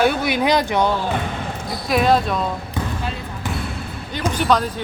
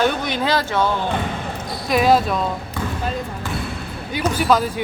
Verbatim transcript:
자유부인 해야죠. 입퇴해야죠. 빨리 자. 일곱 시 반에 지금